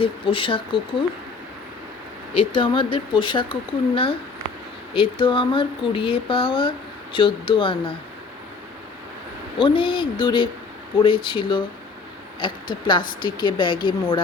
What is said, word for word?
পোষা কুকুর, এ তো আমাদের পোষা কুকুর না, এ তো আমার কুড়িয়ে পাওয়া চোদ্দ আনা। অনেক দূরে পড়েছিল একটা প্লাস্টিকে ব্যাগে মোড়া।